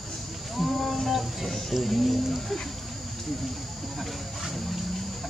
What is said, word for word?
Tươi.